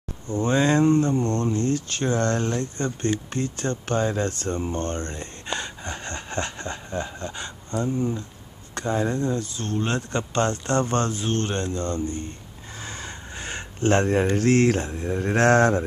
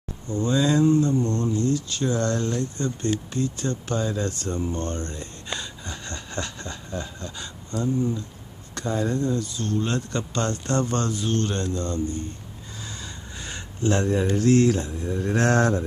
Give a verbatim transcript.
When the moon hits your eye like a big pizza pie, that's amore. An keine Zulat kapasta vazura nani. La la la la la la la.